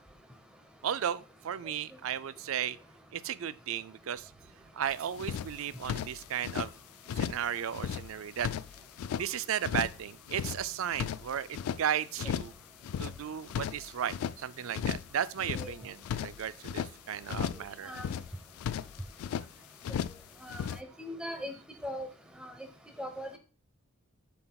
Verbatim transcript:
Although, for me, I would say it's a good thing because I always believe on this kind of scenario or scenery that this is not a bad thing. It's a sign where it guides you to do what is right, something like that. That's my opinion in regards to this kind of matter. Uh, uh, I think that if we talk, uh, if we talk about